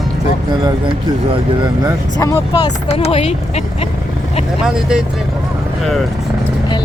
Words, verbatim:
Teknelerden keza gelenler. Siamo a posto noi. Le mani dentro. Evet.